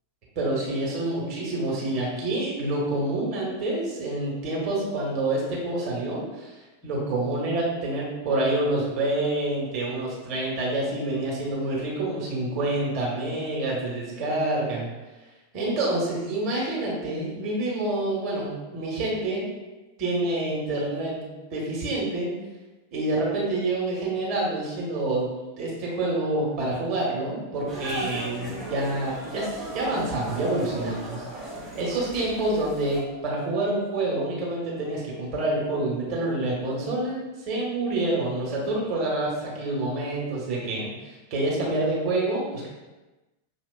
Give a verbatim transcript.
Pero sí, eso es muchísimo. Sí, aquí lo común antes, en tiempos cuando este juego salió, lo común era tener por ahí unos veinte, unos treinta, ya sí venía siendo muy rico, unos cincuenta megas de descarga. Entonces, imagínate, vivimos, bueno, mi gente tiene internet deficiente y de repente llega un ingeniero diciendo este juego para jugarlo porque ya, ya, es- ya avanzamos, ya evolucionamos. Esos tiempos donde para jugar un juego únicamente tenías que comprar el juego y meterlo en la consola, se murieron. O sea, tú recordarás aquellos momentos de que querías cambiar de juego, pues